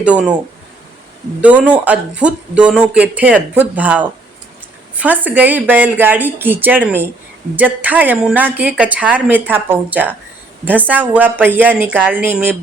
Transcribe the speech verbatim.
दोनों दोनों अद्भुत दोनों के थे अद्भुत भाव। फंस गई बैलगाड़ी कीचड़ में, जत्था यमुना के कछार में था पहुंचा। धंसा हुआ पहिया निकालने में